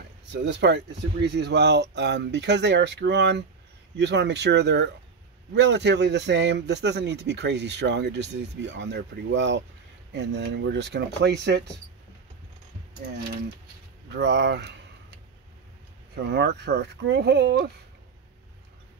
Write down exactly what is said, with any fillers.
So this part is super easy as well. Um, because they are screw-on, you just want to make sure they're relatively the same. This doesn't need to be crazy strong. It just needs to be on there pretty well. And then we're just going to place it and draw some marks for our screw holes.